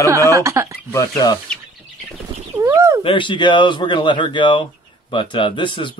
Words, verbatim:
I don't know, but uh, there she goes. We're going to let her go. But uh, this is